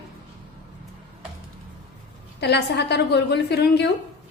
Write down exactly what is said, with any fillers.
त्याला असं हातावर गोल गोल फिरून घेऊ.